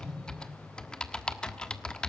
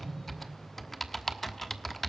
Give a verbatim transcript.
(no speech)